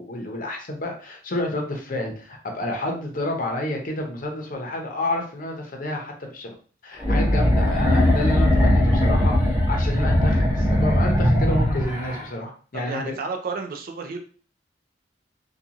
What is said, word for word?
وال والأحسن بقى سرعة رد الفعل، أبقى لو حد ضرب عليّا كده بمسدس والّا حاجة، أعرف إن أنا أتفاداها حتى بالشبح. حاجات جامدة، أنا ده اللي أنا تمنيته بصراحة عشان أنتخ، بابقى أنتخ كده وأنقذ الناس بصراحة. طب يعني يعني تعالَ قارن بالسوبر هيرو.